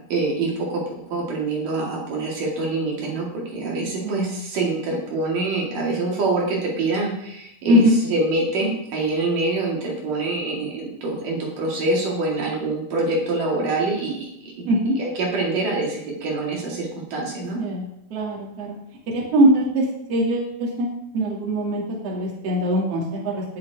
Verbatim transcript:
eh, ir poco a poco aprendiendo a, a poner ciertos límites, ¿no? Porque a veces pues se interpone, a veces un favor que te pidan eh, Ujú. se mete ahí en el medio, interpone en, en, tu- en tus procesos o en algún proyecto laboral y, y- Ujú. y hay que aprender a decir que no en esas circunstancias, ¿no? Ya, claro, claro. Quería preguntarte si ellos en algún momento tal vez te han dado un consejo respecto